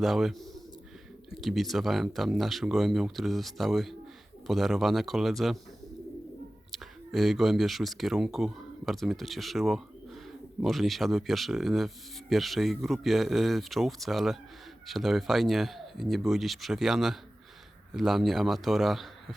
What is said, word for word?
dały. Kibicowałem tam naszym gołębiom, które zostały podarowane koledze. Gołębie szły z kierunku, bardzo mnie to cieszyło. Może nie siadły pierwszy, w pierwszej grupie, w czołówce, ale siadały fajnie, nie były gdzieś przewijane. Dla mnie, amatora,